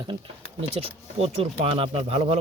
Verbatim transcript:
দেখেন নিচের প্রচুর পান আপনার ভালো ভালো